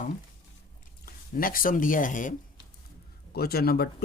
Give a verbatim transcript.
next sum दिया है question number